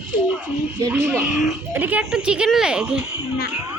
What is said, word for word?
এদিকে একটা chicken leg না